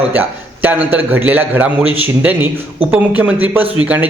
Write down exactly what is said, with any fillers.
होत्या. त्यानंतर घडलेल्या घडामोडी शिंदेंनी उपमुख्यमंत्रीपद स्वीकारण्याची